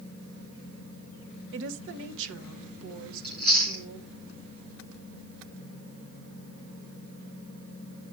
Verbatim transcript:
It is the nature of boys to be cruel.